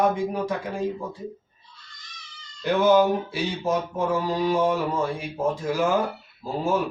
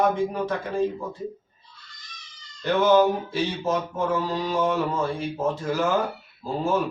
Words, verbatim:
বিঘ্ন থাকে না এই পথে, এবং এই পথ পরম মঙ্গলময়। এই পথ হলো মঙ্গল